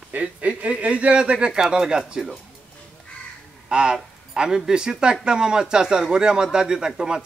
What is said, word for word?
এই জায়গাতে একটা কাঁঠাল গাছ ছিল, আর আমি বেশি থাকতাম আমার চাচার ঘরে, আমার দাদি থাকতো আমার